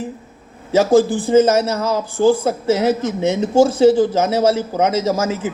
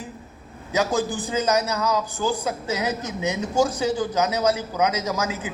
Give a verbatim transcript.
या कोई दूसरे लाइन है, हाँ आप सोच सकते हैं कि नैनपुर से जो जाने वाली पुराने ज़माने की